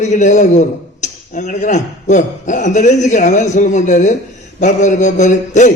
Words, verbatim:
dialogue வரும் நடக்கிறான் அந்த ரேஞ்சுக்கு அவன் சொல்ல மாட்டாரு பாப்பாரு பாப்பாரு ஏய்